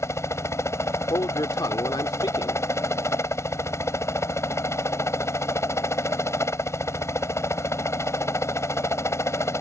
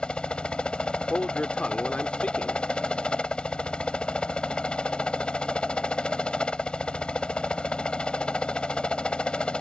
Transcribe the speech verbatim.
Hold your tongue when I'm speaking.